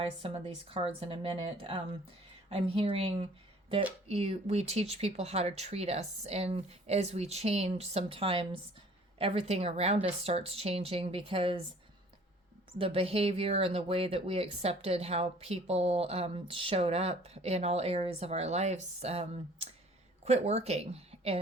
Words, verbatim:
some of these cards in a minute. Um, I'm hearing that you we teach people how to treat us, and as we change, sometimes everything around us starts changing because the behavior and the way that we accepted how people um, showed up in all areas of our lives um, quit working.